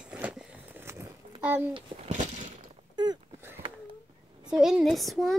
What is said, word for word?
Um, so in this one,